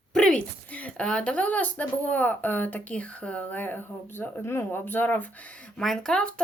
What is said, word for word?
Привіт! Давно у нас не було таких ну, обзорів Майнкрафта.